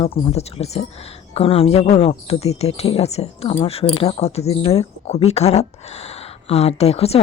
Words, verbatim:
এরকম হতে চলেছে, কারণ আমি যাব রক্ত দিতে, ঠিক আছে। তো আমার শরীরটা কতদিন ধরে খুবই খারাপ। আর দেখো যে